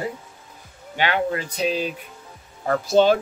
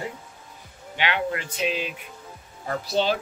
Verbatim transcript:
Now we're going to take our plug